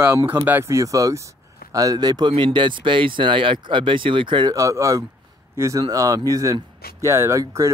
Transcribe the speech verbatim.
I'm gonna come back for you folks. Uh, they put me in dead space, and I, I, I basically created, uh, uh, using, um, using, yeah, I created